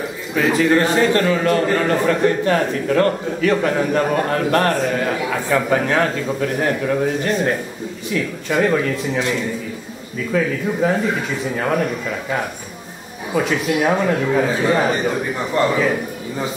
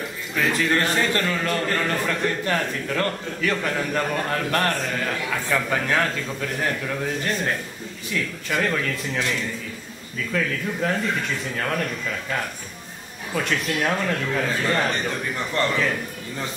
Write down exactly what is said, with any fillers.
Il Grosseto non l'ho, non l'ho frequentati, però io quando andavo al bar a, a Campagnatico per esempio, roba del genere, sì, c'avevo gli insegnamenti di quelli più grandi che ci insegnavano a giocare a carte o ci insegnavano a giocare a biliardo.